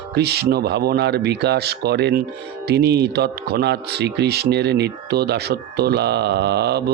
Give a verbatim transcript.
কৃষ্ণ ভাবনার বিকাশ করেন, তিনি তৎক্ষণাৎ শ্রীকৃষ্ণের নিত্য দাসত্ব লাভ